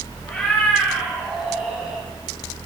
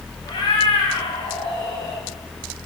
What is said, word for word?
(no speech)